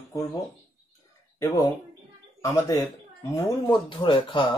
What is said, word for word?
করব এবং আমাদের মূল মধ্যরেখা